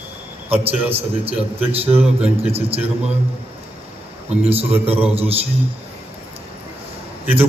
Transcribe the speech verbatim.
आजच्या सभेचे अध्यक्ष, बँकेचे चेअरमन माननीय सुधाकरराव जोशी, इथे